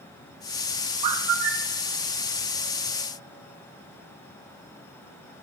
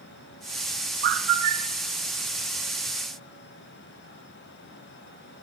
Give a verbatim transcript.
(no speech)